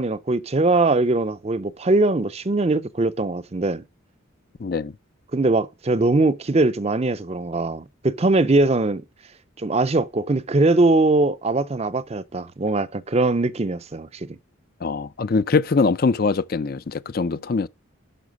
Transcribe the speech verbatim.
그러니까 거의 제가 알기로는 거의 뭐 팔 년, 뭐 십 년 이렇게 걸렸던 것 같은데, 네. 근데 막 제가 너무 기대를 좀 많이 해서 그런가. 그 텀에 비해서는 좀 아쉬웠고, 근데 그래도 아바타는 아바타였다. 뭔가 약간 그런 느낌이었어요, 확실히. 어, 아, 그 그래픽은 엄청 좋아졌겠네요. 진짜 그 정도 텀이었.